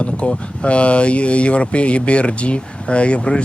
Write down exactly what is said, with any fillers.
Європі, ЄБРД,